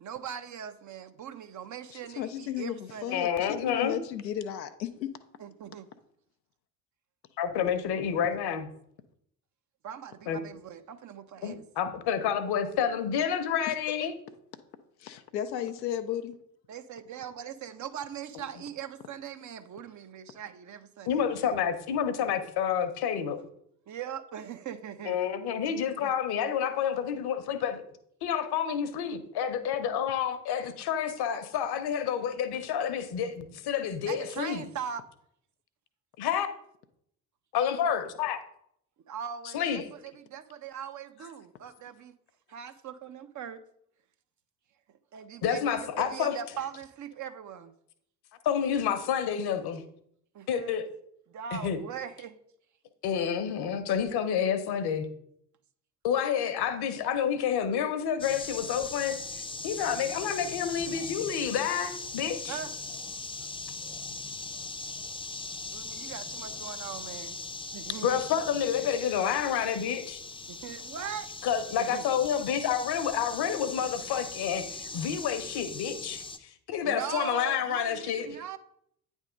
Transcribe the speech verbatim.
Nobody else, man. Booty me gonna make sure nigga eat every Sunday. She's gonna let you get it out. I'm gonna make sure they eat right now. Bro, I'm about to beat my baby boy. I'm finna whoop her ass. I'm gonna call the boys, tell them dinner's ready. That's how you say it, Booty? They say, damn, but they say nobody make sure I eat every Sunday, man. Booty me make sure I eat every Sunday. You must be talking about, you must be talking about uh, Caleb. Yep. mm-hmm. He just called me. I knew when I called him because he just went to sleep at he on the phone and he sleep at the at the um at the train side. So I just had to go wake that bitch up. That bitch dead, sit up his dead at the train stop. Hat on them birds. Hat. Always. Sleep. That's what, they be, that's what they always do. Up there be high as fuck on them birds. And that's my. They I told them falling asleep everywhere. I told him to use my Sunday nigga. Dog, what? Mm-hmm. So he come here every Sunday. Oh, I had, I bitch, I know he can't have mirror with him. Girl, that shit was so funny. He's not making, I'm not making him leave, bitch. You leave, bye, bitch. Huh? You got too much going on, man. Girl, fuck them niggas. They better get a line around that bitch. What? Cause like I told him, bitch, I really, I really was motherfucking V-way shit, bitch. Nigga better no, form a line around that shit. No.